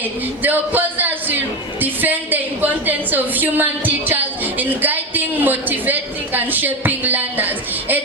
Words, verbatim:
The opposers will defend the importance of human teachers in guiding, motivating, and shaping learners.